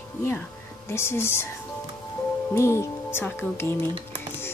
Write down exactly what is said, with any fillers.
yeah, this is me, Taco Gaming.